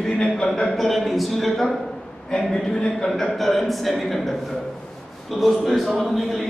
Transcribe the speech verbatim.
between a conductor and insulator and between a conductor and semiconductor। तो दोस्तों ये समझने के लिए